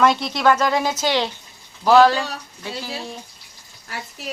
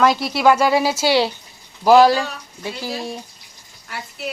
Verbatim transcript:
মাই কি কি বাজার এনেছে বল দেখি আজকে